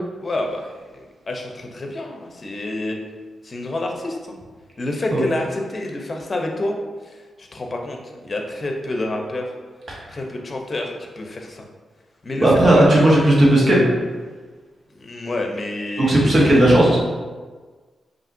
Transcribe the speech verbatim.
Ouais, bah, elle chante très très bien. C'est c'est une grande artiste, hein. Le fait qu'elle a accepté de faire ça avec toi, tu te rends pas compte. Il y a très peu de rappeurs, très peu de chanteurs qui peuvent faire ça. Mais le Bah fait après, actuellement j'ai plus de buzz qu'elle. Ouais, mais Donc c'est pour ça qu'elle a de la chance.